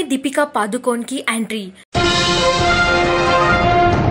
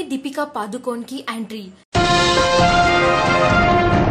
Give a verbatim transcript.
दीपिका पादुकोण की एंट्री।